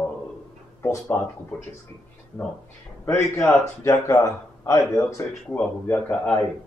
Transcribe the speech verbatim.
pospátku po česky. No, prvýkrát vďaka aj DLCčku, alebo vďaka aj